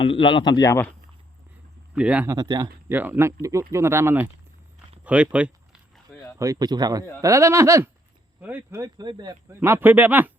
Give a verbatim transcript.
เราลองทำตัวอย่างป่ะเดี๋ยวนะทำตัวอย่างเดี๋ยวนั่งยกยกหน้าตามันหน่อยเผยเผยเผยเผยชูชักเลยแต่แต่มาเต้นเผยเผยเผยแบบมาเผยแบบมา